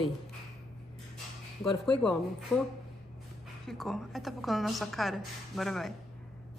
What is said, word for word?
Agora ficou igual, não ficou? Ficou. Aí tá focando na sua cara. Agora vai.